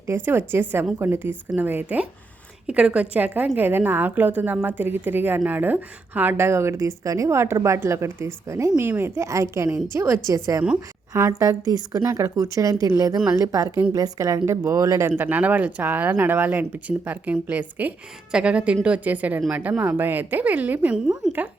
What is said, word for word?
పెట్టేసి వచ్చేసాము కొన్ని తీసుకున్నవి అయితే. ఇక్కడికి వచ్చాక ఇంకా ఏదైనా ఆకలి అవుతుందమ్మా తిరిగి తిరిగి అన్నాడు. హాట్ డాగ్ ఒకటి తీసుకొని వాటర్ బాటిల్ ఒకటి తీసుకొని మేమైతే ఐక్యా నుంచి వచ్చేసాము. హాట్ డాగ్ తీసుకుని అక్కడ కూర్చొని తినలేదు. మళ్ళీ పార్కింగ్ ప్లేస్కి వెళ్ళాలంటే బోలెడ్ ఎంత నడవాలి, చాలా నడవాలి అనిపించింది పార్కింగ్ ప్లేస్కి. చక్కగా తింటూ వచ్చేసాడు అనమాట మా అబ్బాయి అయితే. వెళ్ళి మేము ఇంకా